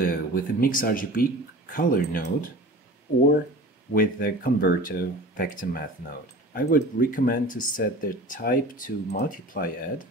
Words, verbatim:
uh, with a MixRGB color node or with a converter vector math node. I would recommend to set the type to multiply add